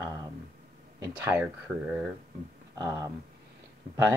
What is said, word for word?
um, entire career, um, but